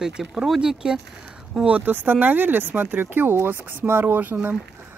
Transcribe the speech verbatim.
эти прудики. Вот, установили, смотрю, киоск с мороженым.